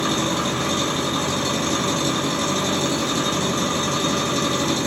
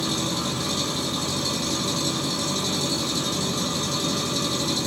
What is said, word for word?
(no speech)